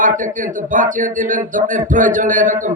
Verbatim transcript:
মাকে কিন্তু বাঁচিয়ে দিলেন দলের প্রয়োজনে এরকম